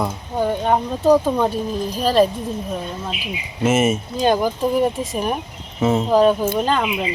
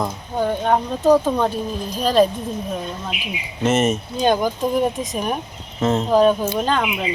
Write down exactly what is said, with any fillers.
আমরা তো অত মাটি নিই হেরাই দুদিন ঘরে মাটি নেই নিয়ে গর্ত করে দিছে না ওরা কইব না আমরা